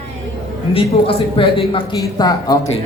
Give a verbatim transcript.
Hindi po kasi pwedeng makita. Okay.